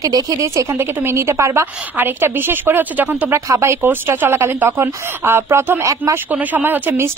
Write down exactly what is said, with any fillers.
দেখিয়ে দিয়েছি, এখান থেকে তুমি নিতে পারবা। আরেকটা বিশেষ করে হচ্ছে যখন তোমরা খাবা এই কোর্সটা চলাকালীন, তখন প্রথম এক মাস কোনো সময় হচ্ছে মিসড